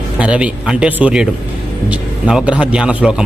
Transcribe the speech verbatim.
రవి అంటే సూర్యుడు. నవగ్రహ ధ్యాన శ్లోకం.